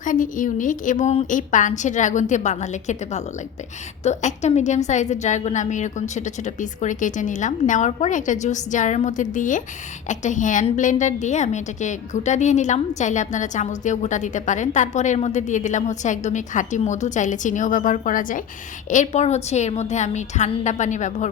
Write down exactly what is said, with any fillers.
খানি ইউনিক এবং এই পাঞ্চে ড্রাগন দিয়ে বানালে খেতে ভালো লাগবে। তো একটা মিডিয়াম সাইজের ড্রাগন আমি এরকম ছোট ছোট পিস করে কেটে নিলাম। নেওয়ার পরে একটা জুস জারের মধ্যে দিয়ে একটা হ্যান্ড ব্লেন্ডার দিয়ে আমি এটাকে ঘুটা দিয়ে নিলাম। চাইলে আপনারা চামচ দিয়েও ঘুটা দিতে পারেন। তারপরে এর মধ্যে দিয়ে দিলাম হচ্ছে একদমই খাঁটি মধু, চাইলে চিনিও ব্যবহার করা যায়। এরপর হচ্ছে এর মধ্যে আমি ঠান্ডা পানি ব্যবহার